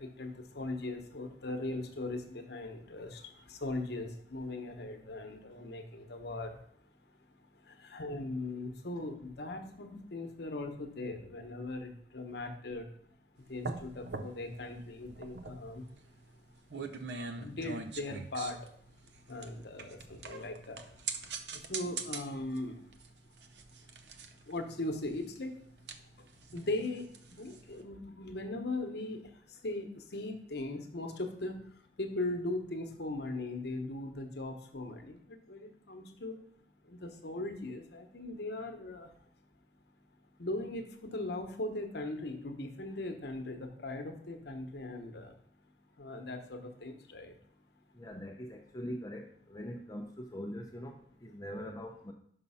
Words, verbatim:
depicted the soldiers, what the real stories behind uh, s- soldiers moving ahead and uh, making the war. And so that sort of things were also there whenever it uh, mattered. They stood up for their country. They um, Woodman did joint their squeaks. part and uh, something like that. So um, what's you say? It's like they whenever we say see things, most of the people do things for money. They do the jobs for money. But when it comes to the soldiers, I think they are uh, doing it for the love for their country, to defend their country, the pride of their country, and uh, uh, that sort of things, right? Yeah, that is actually correct. When it comes to soldiers, you know, it's never about money.